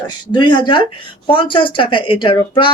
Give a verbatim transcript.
দুই হাজার পঞ্চাশ টাকা এটারও প্রায়